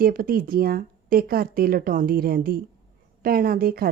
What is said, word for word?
ਤੇ ਭਤੀਜੀਆਂ ਤੇ ਘਰ ਤੇ ਲਟਾਉਂਦੀ ਰਹਿੰਦੀ। ਭੈਣਾਂ ਦੇ